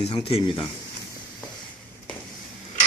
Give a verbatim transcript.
상태입니다.